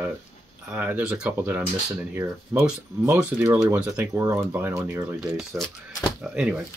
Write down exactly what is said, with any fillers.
Uh, uh, there's a couple that I'm missing in here. Most most of the early ones I think were on vinyl in the early days. So uh, anyway,